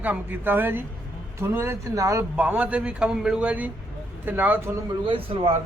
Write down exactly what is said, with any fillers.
ਕੰਮ ਕੀਤਾ ਹੋਇਆ ਜੀ। ਤੁਹਾਨੂੰ ਇਹਦੇ ਚ ਨਾਲ ਬਾਹਾਂ ਤੇ ਵੀ ਕੰਮ ਮਿਲੂਗਾ ਜੀ, ਤੇ ਨਾਲ ਤੁਹਾਨੂੰ ਮਿਲੂਗਾ ਜੀ ਸਲਵਾਰ